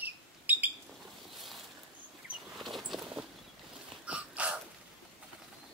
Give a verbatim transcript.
(no speech)